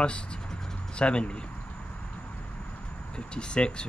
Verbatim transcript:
seventy, fifty-six.